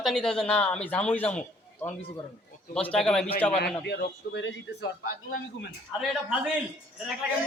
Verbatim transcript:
তানি দাদা না আমি জামুই জামু তখন কিছু করেন দশ টাকা ভাই বিশ টাকা পারবেন না রক্ত বেড়ে জিতেছে আর পাগল আমি ঘুমেন আরে এটা ফাজিল এটা এক লাখ